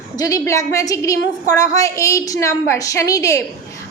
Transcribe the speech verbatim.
যদি black magic remove করা হয় এইট নাম্বার শনিদেব